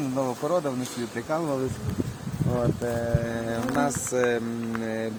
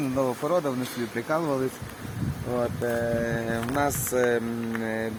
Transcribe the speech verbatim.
Нова порода, вони собі прикалувались. От, е, у нас е,